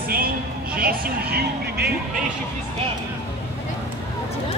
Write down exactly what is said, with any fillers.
Já surgiu o primeiro peixe fiscal.